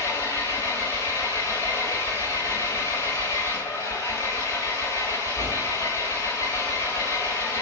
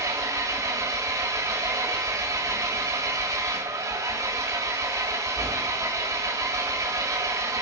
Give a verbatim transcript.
(no speech)